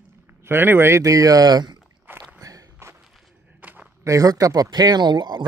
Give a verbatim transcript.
So anyway, the uh, they hooked up a panel